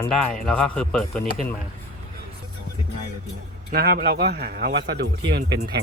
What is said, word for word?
มันได้แล้วก็คือเปิดตัวนี้ขึ้นมาติดง่ายเลยทีนี้นะครับเราก็หาวัสดุที่มันเป็นแ